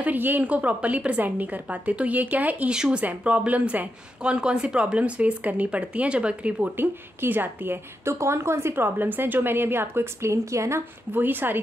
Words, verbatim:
फिर ये इनको प्रॉपरली प्रेजेंट नहीं कर पाते। तो ये क्या है, इश्यूज हैं, प्रॉब्लम्स हैं, कौन कौन सी प्रॉब्लम्स फेस करनी पड़ती हैं जब रिपोर्टिंग की जाती है। तो कौन कौन सी प्रॉब्लम्स हैं जो मैंने अभी आपको एक्सप्लेन किया ना, वही सारी